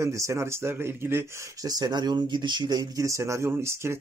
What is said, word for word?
senaristlerle ilgili, işte senaryonun gidişiyle ilgili, senaryonun iskelet